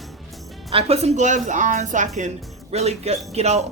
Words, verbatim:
I put some gloves on so I can really get, get all